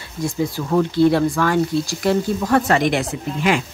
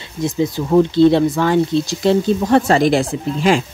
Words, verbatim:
जिसमें सुहूर की, रमज़ान की, चिकन की बहुत सारी रेसिपी हैं।